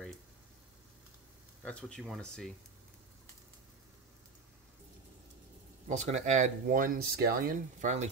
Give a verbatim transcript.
Great. That's what you want to see. I'm also going to add one scallion, finally